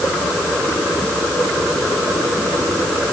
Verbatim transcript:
(no speech)